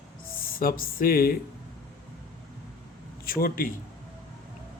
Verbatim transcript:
सबसे छोटी